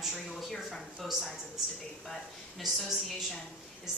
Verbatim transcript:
I'm sure you will hear from both sides of this debate, but an association